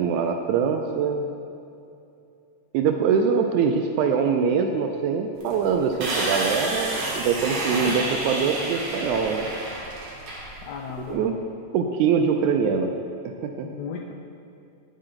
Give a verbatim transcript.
uma trança. E depois eu aprendi espanhol mesmo, assim, falando assim com a galera. E daí quando fiz inglês do Equador, eu fiz espanhol. Caramba. E um pouquinho de ucraniano. Muito.